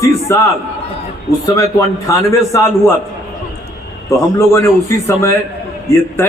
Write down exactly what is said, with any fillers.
तीस साल, उस समय तो अंठानवे साल हुआ था। तो हम लोगों ने उसी समय ये तय